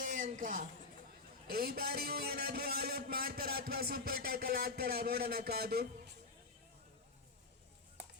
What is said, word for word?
ಅಂಕ ಈ ಬಾರಿಯೂ ಏನಾದ್ರೂ ಆಲ್ಔಟ್ ಮಾಡ್ತಾರ ಅಥವಾ ಸೂಪರ್ ಟ್ಯಾಕಲ್ ಆಗ್ತಾರ ನೋಡೋಣ ಕಾದು.